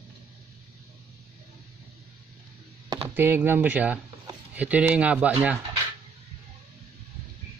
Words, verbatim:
Pag tinignan mo siya, ito na yung haba niya.